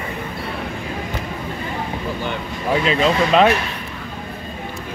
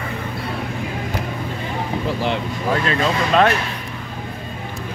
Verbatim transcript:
What though? I'm gonna go for it, mate.